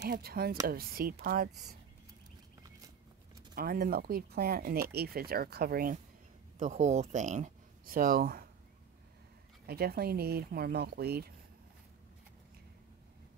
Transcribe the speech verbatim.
I have tons of seed pods on the milkweed plant, and the aphids are covering the whole thing. So I definitely need more milkweed.